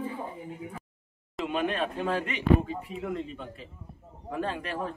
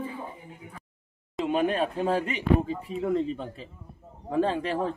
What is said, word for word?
Mana akhirnya di bukit kilo lagi bangke. Mana yang teh hoi